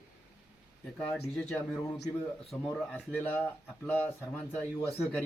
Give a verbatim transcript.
एका डीजेच्या मिरवणुकी समोर असलेला आपला सर्वांचा युवा सहकारी